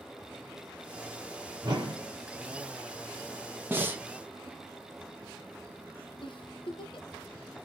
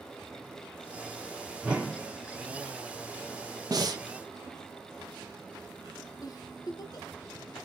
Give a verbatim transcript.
(no speech)